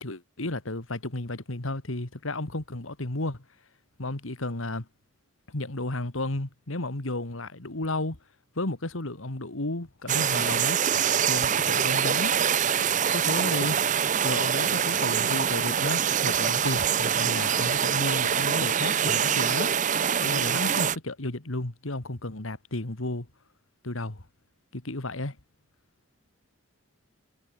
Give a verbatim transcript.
chủ yếu là từ vài chục nghìn vài chục nghìn thôi, thì thực ra ông không cần bỏ tiền mua, mà ông chỉ cần uh, nhận đồ hàng tuần. Nếu mà ông dồn lại đủ lâu với một cái số lượng ông đủ cả một ngày đồng ấy, thì ông có thể đem đến có số này rồi ông lấy cái số còn thu từ việc đó hoặc là ông thu hoặc là ông có thể mua cái món đồ khác bằng cái tiền đó, nhưng mà nó có một cái chợ giao dịch luôn, chứ ông không cần nạp tiền vô từ đầu, kiểu kiểu vậy ấy.